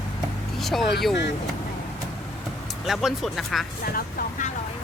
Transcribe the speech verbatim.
ที่โชว์อยู่แล้วบนสุดนะคะแล้วเราจองห้าร้อย